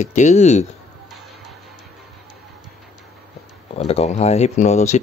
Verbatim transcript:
chứ. Còn còn hai Hypnotoxic